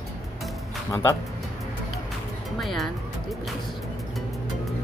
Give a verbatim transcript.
Mantap? Lumayan, tipis.